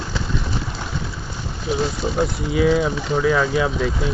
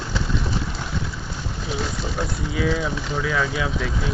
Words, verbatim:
तो दोस्तों बस ये अभी थोड़े आगे आप देखेंगे